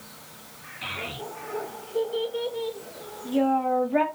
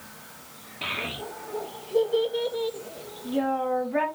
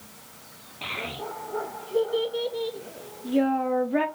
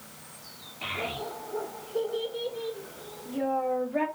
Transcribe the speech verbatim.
Your